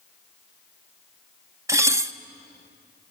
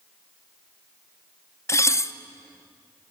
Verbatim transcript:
(no speech)